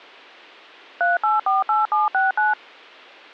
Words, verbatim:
(no speech)